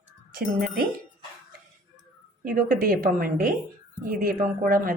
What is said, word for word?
చిన్నది. ఇది ఒక దీపం అండి. ఈ దీపం కూడా